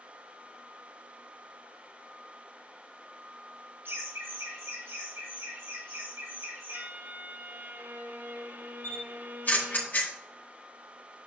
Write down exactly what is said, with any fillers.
(no speech)